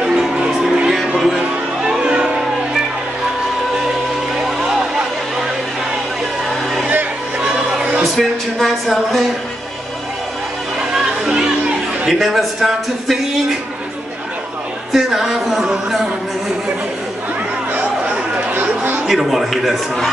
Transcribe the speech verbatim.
You spend your nights out there. You never stop to think that I would love me. You don't want to hear that song.